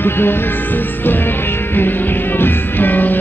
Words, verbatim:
The voices that